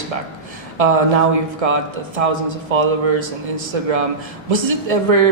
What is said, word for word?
back. Uh, now you've got thousands of followers on Instagram. Was it ever